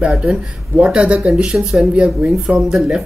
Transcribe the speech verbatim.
pattern, what are the conditions when we are going from the left